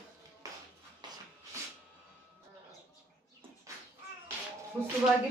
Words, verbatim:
Bu sular